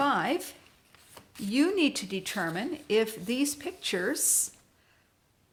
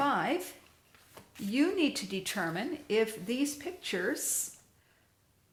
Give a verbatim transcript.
Five, you need to determine if these pictures